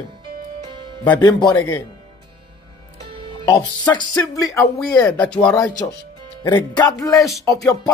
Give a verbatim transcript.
by being born again, obsessively aware that you are righteous, regardless of your